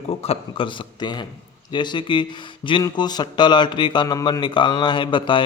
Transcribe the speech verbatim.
को ख़त्म कर सकते हैं। जैसे कि जिनको सट्टा लॉटरी का नंबर निकालना है बताया